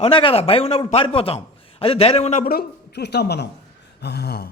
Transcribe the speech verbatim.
అవునా కదా? భయం ఉన్నప్పుడు పారిపోతాం, అదే ధైర్యం ఉన్నప్పుడు చూస్తాం మనం.